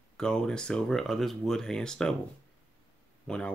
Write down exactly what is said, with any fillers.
gold and silver, others wood, hay, and stubble. When I